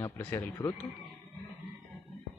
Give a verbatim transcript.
apreciar el fruto.